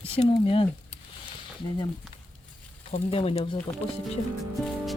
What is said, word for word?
심으면 내년 봄 되면 여기서도 꽃이 피어.